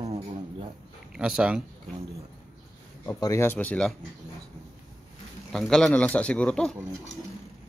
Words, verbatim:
Asang? O parehas ba sila? Tanggalan na lang sa siguro to?